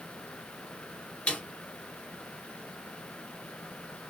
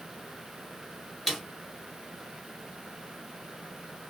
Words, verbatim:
(no speech)